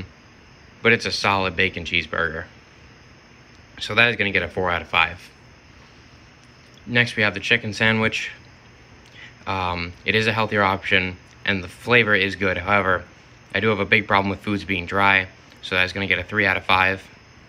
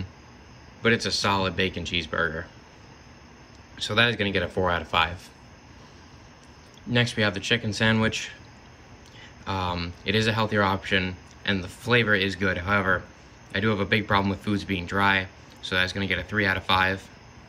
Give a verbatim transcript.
but it's a solid bacon cheeseburger. So that is going to get a four out of five. Next, we have the chicken sandwich. Um, it is a healthier option, and the flavor is good. However, I do have a big problem with foods being dry, so that's going to get a three out of five.